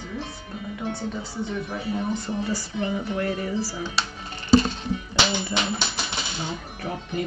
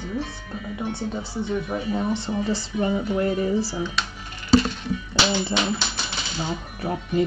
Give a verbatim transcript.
But I don't seem to have scissors right now, so I'll just run it the way it is, and and um, no, don't need